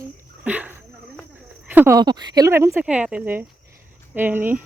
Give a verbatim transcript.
hello Raymon শেখায় যে any